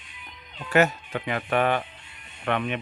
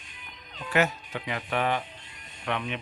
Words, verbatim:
Oke, ternyata RAM-nya